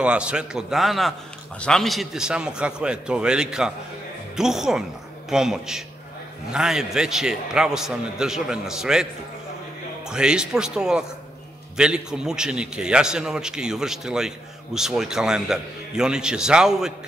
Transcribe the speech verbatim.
Svetlo dana, a zamislite samo kakva je to velika duhovna pomoć najveće pravoslavne države na svetu, koja je ispoštovala velikomučenike jasenovačke i uvrštila ih u svoj kalendar. I oni će zauvek